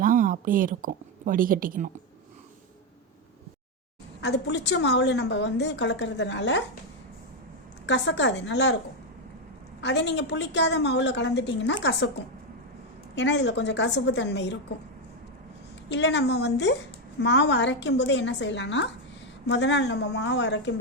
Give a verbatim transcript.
அப்படியே இருக்கும், வடிகட்டிக்கணும். அது புளிச்ச மாவில் நம்ம வந்து கலக்கிறதுனால கசக்காது, நல்லாயிருக்கும். அதே நீங்கள் புளிக்காத மாவில் கலந்துட்டிங்கன்னா கசக்கும், ஏன்னா இதில் கொஞ்சம் கசப்பு தன்மை இருக்கும். இல்லை நம்ம வந்து மாவு அரைக்கும் போது என்ன செய்யலாம்னா, முத நாள் நம்ம மாவு அரைக்கும்